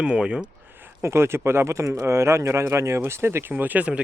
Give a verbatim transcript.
зимою, ну, коли, типу, або там ранньо-ранньої весни, таким величезним